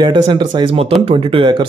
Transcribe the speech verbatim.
data centre size మొత్తం twenty two acres